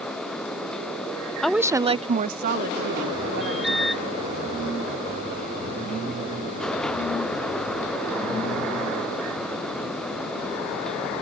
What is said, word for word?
I wish I liked more solid eating, but I don't.